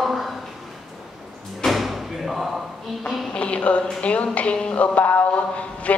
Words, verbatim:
Give me a new thing about Vietnam.